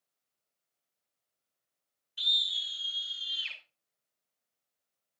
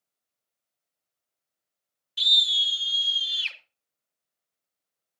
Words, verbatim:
(no speech)